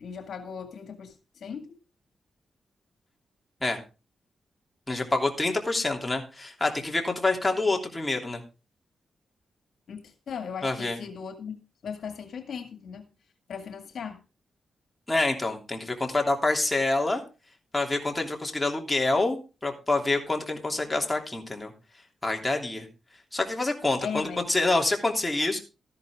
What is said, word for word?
A gente já pagou trinta por cento. É. A gente já pagou trinta por cento, né? Ah, tem que ver quanto vai ficar do outro primeiro, né? Então, eu Pra acho que esse ver. do outro vai ficar cento e oitenta, entendeu? Pra financiar. É, então, tem que ver quanto vai dar a parcela, pra ver quanto a gente vai conseguir de aluguel, pra, pra ver quanto que a gente consegue gastar aqui, entendeu? Aí daria. Só que tem que fazer conta. É, Quando mas acontecer, não, se acontecer isso.